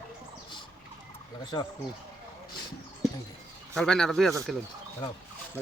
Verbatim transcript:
লাগাছো hmm thank you কাল ভাই না দুই হাজার কিলো হ্যালো